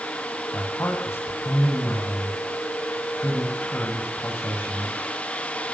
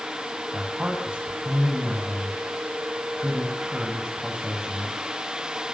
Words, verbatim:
My heart is pounding loud. Good luck, Ernest, I'll tell him.